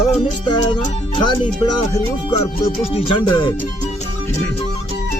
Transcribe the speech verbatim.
निस्ता है ना खाली पड़ा आखिरी उपकार पे पुष्टि झंड है।